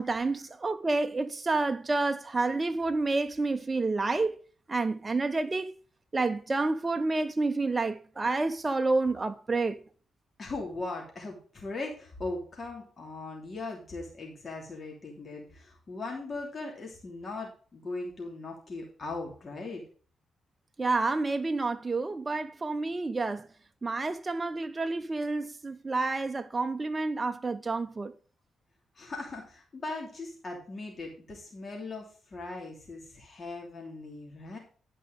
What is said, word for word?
Sometimes, okay, it's uh, just healthy food makes me feel light and energetic. Like junk food makes me feel like I swallowed a brick. Oh, what a prick! Oh, come on, you're just exaggerating it. One burger is not going to knock you out, right? Yeah, maybe not you, but for me, yes. My stomach literally feels flies a compliment after junk food. But just admit it, the smell of fries is heavenly, right?